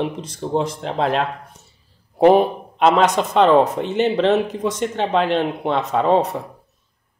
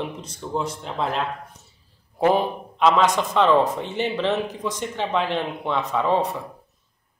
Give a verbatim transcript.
Por isso que eu gosto de trabalhar com a massa farofa. E lembrando que você trabalhando com a farofa,